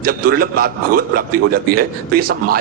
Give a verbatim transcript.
जब दुर्लभ बात भगवत प्राप्ति हो जाती है तो ये सब माया